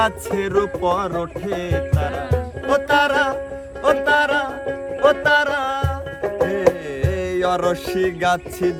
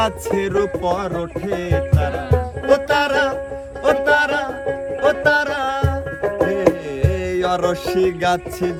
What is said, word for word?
গাছের উপর ওঠে তারা, ও তারা ও তারা ও তারা, হে অরশি গাছ